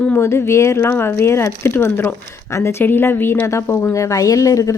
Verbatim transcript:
போது வேர்லாம் வேர் அத்துட்டு வந்துடும். அந்த செடியெலாம் வீணாக தான் போகுங்க. வயலில் இருக்கிற